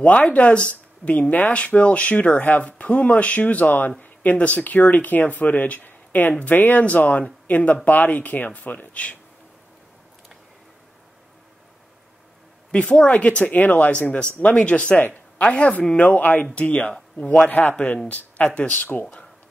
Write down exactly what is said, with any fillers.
Why does the Nashville shooter have Puma shoes on in the security cam footage and Vans on in the body cam footage? Before I get to analyzing this, let me just say, I have no idea what happened at this school.